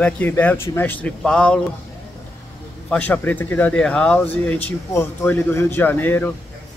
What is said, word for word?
Black Belt Mestre Paulo, faixa preta aqui da The House. A gente importou ele do Rio de Janeiro.